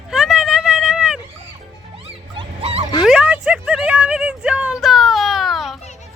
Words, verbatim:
Hemen hemen hemen. Rüya çıktı. Rüya birinci oldu.